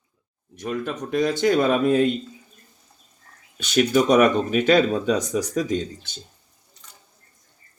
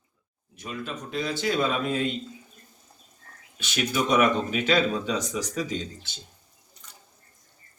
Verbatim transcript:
ঝোলটা ফুটে গেছে, এবার আমি এই সিদ্ধ করা ঘুগনিটা এর মধ্যে আস্তে আস্তে দিয়ে দিচ্ছি।